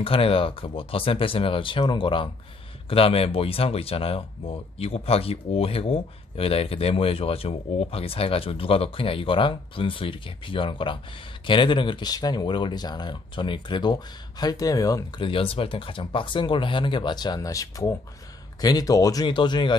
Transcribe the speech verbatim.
빈칸에다 그 뭐 덧셈 뺄셈 해가지고 채우는 거랑, 그 다음에 뭐 이상한 거 있잖아요. 뭐 이 곱하기 오 해고 여기다 이렇게 네모해줘가지고 오 곱하기 사 해가지고 누가 더 크냐 이거랑 분수 이렇게 비교하는 거랑, 걔네들은 그렇게 시간이 오래 걸리지 않아요. 저는 그래도 할 때면 그래도 연습할 땐 가장 빡센 걸로 하는 게 맞지 않나 싶고, 괜히 또 어중이 떠중이가